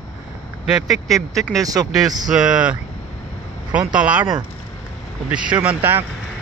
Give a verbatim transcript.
The effective thickness of this uh, frontal armor of the Sherman tank